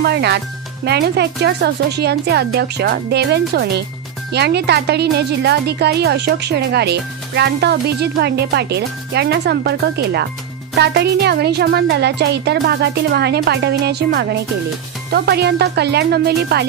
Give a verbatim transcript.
Ambernath manufacturers असोसिएशनचे अध्यक्ष देवेन सोने यांनी तातडीने जिल्हाधिकारी अशोक शेणगारे, प्रांत अभिजित भांडे पाटील यांना संपर्क केला. तातडीने अग्निशमन दलाच्या इतर भागातील वाहने पाठविण्याची मागणी केली. तोपर्यंत कल्याण डोंबिवली